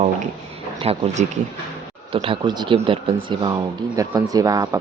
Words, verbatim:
होगी ठाकुर जी की। तो ठाकुर जी के दर्पण सेवा होगी। दर्पण सेवा आप